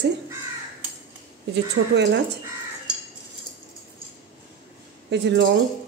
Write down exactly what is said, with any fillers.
এই যে ছোট এলাচ, এই যে লং,